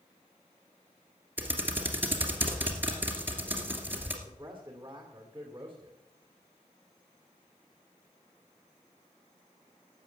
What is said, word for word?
Breast and rack are good roasted.